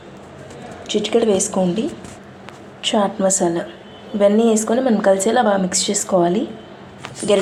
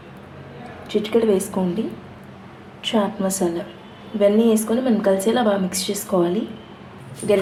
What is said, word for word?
చిటికెడు వేసుకోండి చాట్ మసాలా. ఇవన్నీ వేసుకొని మనం కలిసేలా బాగా మిక్స్ చేసుకోవాలి.